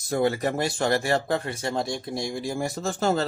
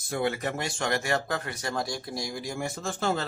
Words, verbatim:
So welcome guys, स्वागत है आपका फिर से हमारी एक नई वीडियो में। सो दोस्तों अगर